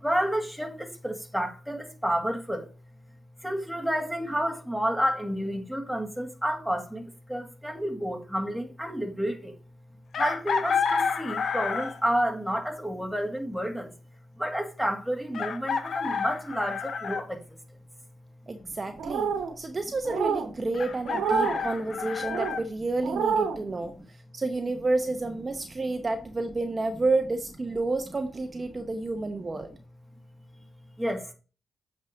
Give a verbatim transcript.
While the shift is perspective is powerful, since realizing how small our individual concerns are cosmic scales can be both humbling and liberating, helping us to see problems are not as overwhelming burdens, but as temporary movement in a much larger flow of existence. Exactly. So, this was a really great and a deep conversation that we really needed to know. So, universe is a mystery that will be never disclosed completely to the human world. Yes,